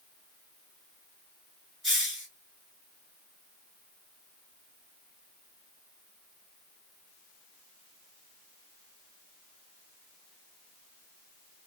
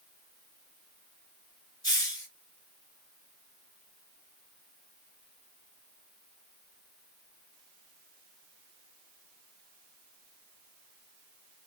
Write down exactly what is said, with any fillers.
(no speech)